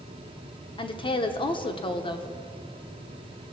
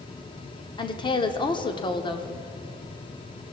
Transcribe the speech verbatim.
And a tale is also told of